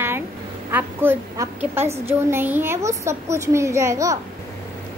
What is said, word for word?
And आपको आपके पास जो नहीं है वो सब कुछ मिल जाएगा।